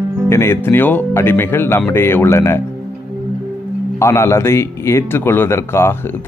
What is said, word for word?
என எத்தனையோ அடிமைகள் நம்மிடையே உள்ளன. ஆனால் அதை ஏற்றுக்கொள்வதற்காக